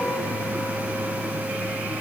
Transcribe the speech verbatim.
(no speech)